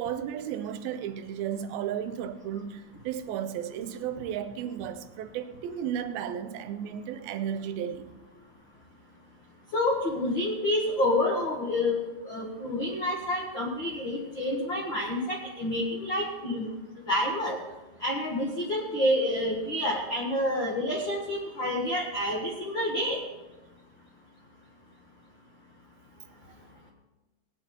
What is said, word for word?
Pause builds emotional intelligence, allowing thoughtful responses instead of reactive ones, protecting inner balance and mental energy daily. So choosing peace over uh, uh, proving myself completely changed my mindset, making life rival and a decision clear, uh, clear and a relationship healthier every single day.